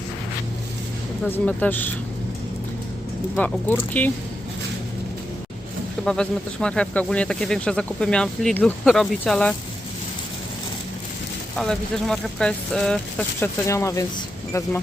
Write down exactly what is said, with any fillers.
Wezmę też dwa ogórki. Chyba wezmę też marchewkę. Ogólnie takie większe zakupy miałam w Lidlu robić, ale ale widzę, że marchewka jest e, też przeceniona, więc wezmę.